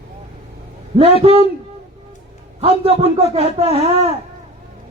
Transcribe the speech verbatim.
लेकिन हम जब उनको कहते हैं